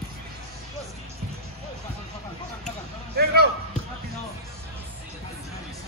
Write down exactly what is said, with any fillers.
There you go.